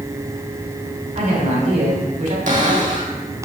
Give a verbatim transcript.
Anyagban diye,